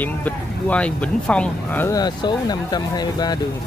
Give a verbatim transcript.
Vịnh Oai Vĩnh Phong ở số năm trăm hai mươi ba đường